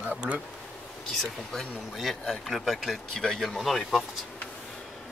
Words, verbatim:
bleu qui s'accompagne, donc vous voyez, avec le backlight qui va également dans les portes.